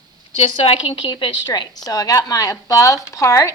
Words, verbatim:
just so I can keep it straight. So I got my above part